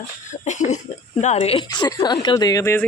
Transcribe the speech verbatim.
ਧਾਰੇ uncle ਦੇਖਦੇ ਸੀ